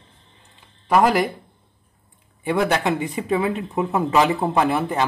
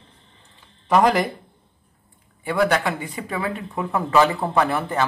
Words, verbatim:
তাহলে এবার দেখেন receive payment in full from Dolly company on the